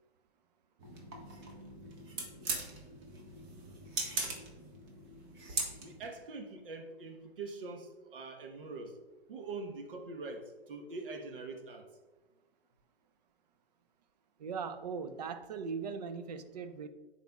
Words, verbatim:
The ethical impl- im- implications are enormous. Who owns the copyright to A I generate art? Yeah, oh, that's a legal manifested bit.